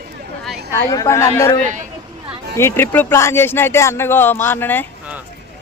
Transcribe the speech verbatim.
చెప్పండి అందరూ. ఈ ట్రిప్ ప్లాన్ చేసిన అయితే అన్నగో మా అన్ననే